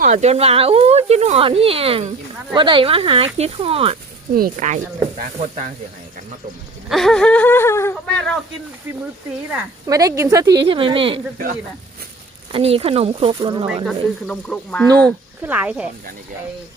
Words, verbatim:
หอดจนว่าอู้คิดหอดแห้งว่าได้มาหาคิดหอดนี่ไก่ต่างคนต่างเสียหายกันมาตุ่มกินเพราะแม่เรากินฝีมือตีน่ะไม่ได้กินสักทีใช่ไหมแม่กินสักทีน่ะอันนี้ขนมครกร้อนๆเลยซื้อขนมครกมานูคือหลายแถม